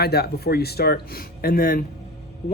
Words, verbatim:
that before you start. And then